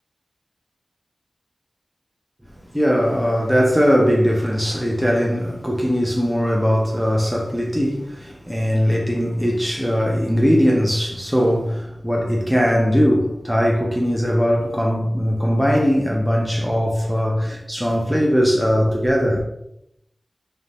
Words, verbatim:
Yeah, uh, that's a big difference. Italian cooking is more about uh, subtlety and letting each uh, ingredients show what it can do. Thai cooking is about com- combining a bunch of uh, strong flavors uh, together.